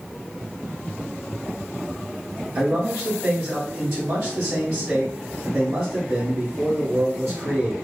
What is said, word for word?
I rummaged the things up into much the same state they must have been before the world was created.